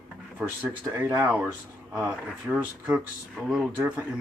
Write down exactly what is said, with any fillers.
for six to eight hours. Uh, if yours cooks a little different, you